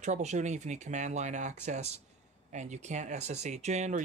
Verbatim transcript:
troubleshooting if you need command line access and you can't S S H in, or